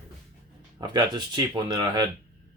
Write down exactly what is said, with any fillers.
I've got this cheap one that I had